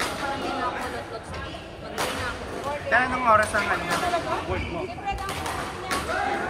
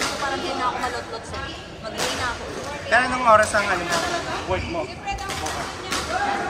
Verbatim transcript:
So parang hindi na ako malot-lot sa mag-iina ako. Pero anong oras ang ano mo? Work mo?